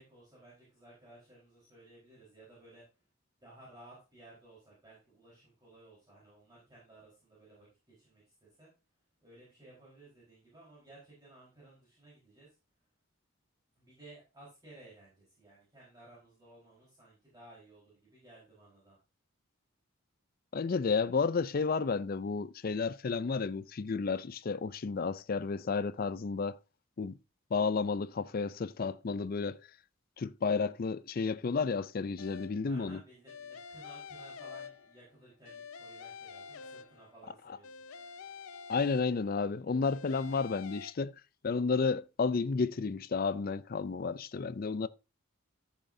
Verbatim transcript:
olsa bence kız arkadaşlarımıza söyleyebiliriz ya da böyle daha rahat bir yerde olsak, belki ulaşım kolay olsa, hani onlar kendi arasında böyle vakit geçirmek istese öyle bir şey yapabiliriz dediğin gibi, ama gerçekten Ankara'nın dışına gideceğiz. Bir de asker eğlencesi, yani kendi aramızda olmamız sanki daha iyi olur gibi geldi bana da. Bence de ya. Bu arada şey var bende, bu şeyler falan var ya, bu figürler işte, o şimdi asker vesaire tarzında, bu bağlamalı, kafaya sırta atmalı, böyle Türk bayraklı şey yapıyorlar ya asker gecelerinde, bildin mi onu? Ha, bildim bildim. Kına kına falan yakılırken koyulan şeyler değil mi? Sırtına falan sarıyorsun. Aynen aynen abi. Onlar falan var bende işte. Ben onları alayım getireyim, işte abimden kalma var işte bende. Onlar